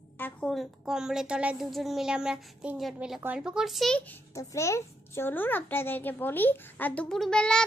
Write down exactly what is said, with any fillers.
এখন কম্বলের তলায় দুজন মিলে আমরা তিনজন মিলে গল্প করছি। তো ফ্রেন্ডস চলুন আপনাদেরকে বলি। আর দুপুরবেলা